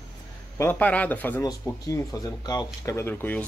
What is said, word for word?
Banda parada, fazendo aos pouquinhos, fazendo cálculos, carburador que eu ia usar.